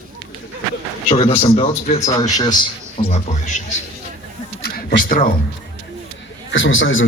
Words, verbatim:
Šogad esam daudz priecājušies un lepojušies par Straumu, kas mums aizved